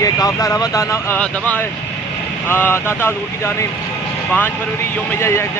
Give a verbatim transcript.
ये काफिला रवा दमा है ताता हजूर की जानिब पाँच फरवरी योम